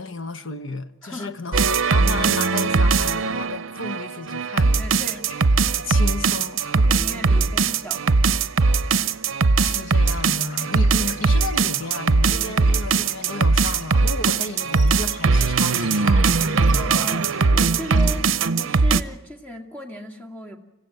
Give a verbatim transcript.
龄了，属于就是可能会让他拿带小孩，然后跟父母一起去看，对对，轻松，音乐里跟小孩是这样的。你你你是在哪边啊？你那边那种电影院都有上吗？因为我在英国，这个排是超级少。这边我是之前过年的时候有